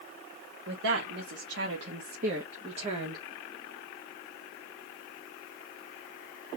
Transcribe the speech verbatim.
With that, Missus Chatterton's spirit returned.